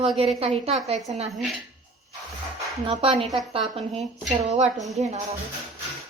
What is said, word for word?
वगैरे काही टाकायचं नाही. न पाणी टाकता आपण हे सर्व वाटून घेणार आहोत.